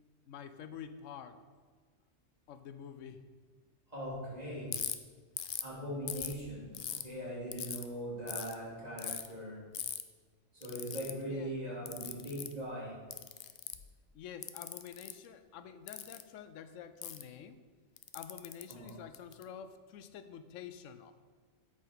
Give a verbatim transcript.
my favorite part of the movie. Okay, Abomination. Okay, I didn't know that character. So it's like Yes, really a big guy. yes, Abomination. I mean, that's the actual that's the actual name. Abomination is Uh-huh. like some sort of twisted mutation of,